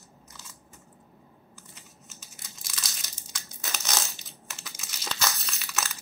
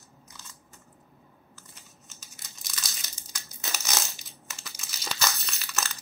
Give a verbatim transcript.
(no speech)